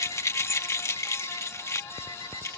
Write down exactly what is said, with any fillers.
(no speech)